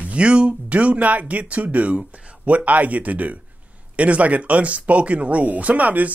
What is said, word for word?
You do not get to do what I get to do. And it's like an unspoken rule. Sometimes it's